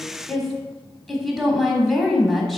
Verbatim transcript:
If, if you don't mind very much,